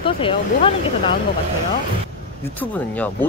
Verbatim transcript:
어떠세요? 뭐 하는 게 더 나은 것 같아요? 유튜브는요